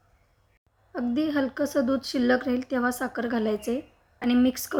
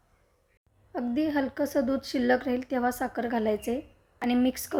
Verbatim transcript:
अगदी हलकंसं दूध शिल्लक राहील तेव्हा साखर घालायचे आणि मिक्स करून